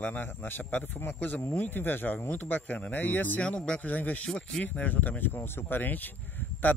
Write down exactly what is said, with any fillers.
lá na, na Chapada foi uma coisa muito invejável, muito bacana, né? Uhum. E esse ano o banco já investiu aqui, né, juntamente com o seu parente. Tá